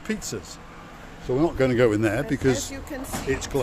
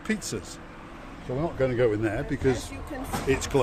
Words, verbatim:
pizzas. So we're not going to go in there because it's closed.